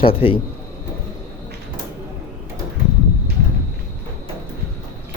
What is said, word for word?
সাথেই